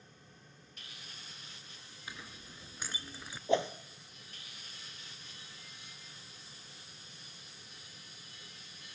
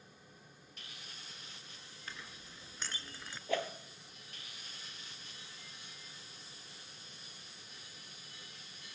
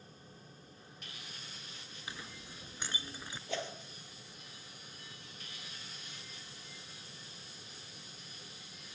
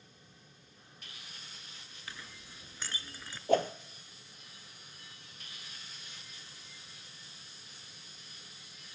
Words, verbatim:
(no speech)